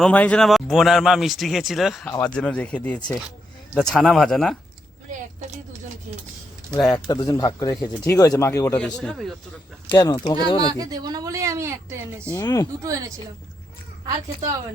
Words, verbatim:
ভাইছে না বোন আর মা মিষ্টি খেয়েছিল আমার জন্য রেখে দিয়েছে। এটা ছানা ভাজা না, একটা দিয়ে দুজন খেয়েছি, ওরা একটা দুজন ভাগ করে খেয়েছে। ঠিক হয়েছে, মাকে গোটা দিস না কেন? তোমাকে দেবো নাকি? দেবো না বলেই আমি একটা এনেছি, দুটো এনেছিলাম, আর খেতে হবে না।